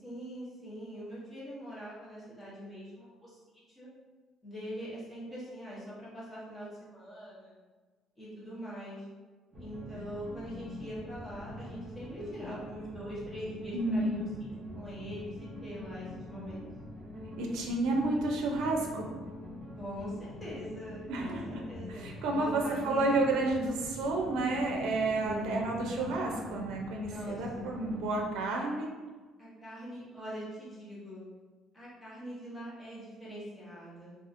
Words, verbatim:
Sim, sim, o meu tio ele morava na cidade mesmo, o sítio dele é sempre assim, ah, é só pra passar final de semana e tudo mais. Então, quando a gente ia pra lá, a gente sempre tirava uns dois, três dias pra ir no sítio com eles e ter lá esses momentos. E tinha muito churrasco? Com certeza, com certeza. Como Meu você falou, Rio pai Grande do Sul, né, é a terra do churrasco, né, conhecida por nossa, boa carne. a carne, olha, te digo, a carne de lá é diferenciada.